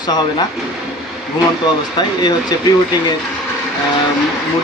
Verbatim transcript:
হবে না ঘুমন্ত অবস্থায়। এই হচ্ছে প্রি বুটিংয়ের